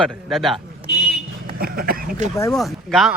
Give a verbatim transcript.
દાદા ગામ